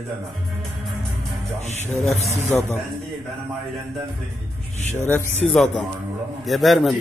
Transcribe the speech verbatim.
Demem. Şerefsiz adam. Ben değil, benim ailemden gitmiş. Şerefsiz adam. Gebermemiş.